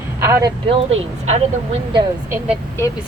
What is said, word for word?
out of buildings, out of the windows, and the, it was